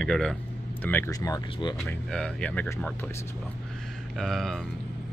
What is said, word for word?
I go to the Maker's Mark as well. I mean, uh, yeah, Maker's Marketplace as well. Um,